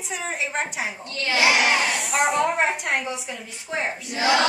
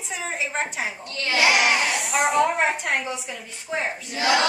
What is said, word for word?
Considered a rectangle? Yes. Are all rectangles going to be squares? No.